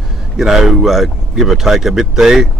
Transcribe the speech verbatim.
you know, uh, give or take a bit there.